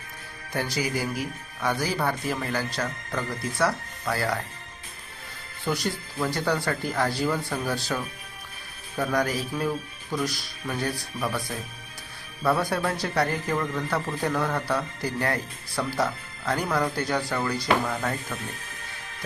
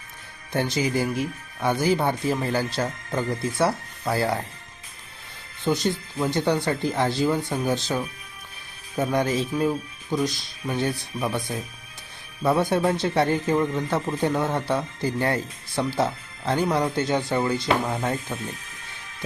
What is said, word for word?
त्यांची ही देणगी आजही भारतीय महिलांच्या प्रगतीचा पाया आहे. शोषित वंचितांसाठी आजीवन संघर्ष करणारे एकमेव पुरुष म्हणजेच बाबासाहेब. बाबासाहेबांचे कार्य केवळ ग्रंथापुरते न राहता ते न्याय, समता आणि मानवतेच्या चळवळीचे महानायक ठरले.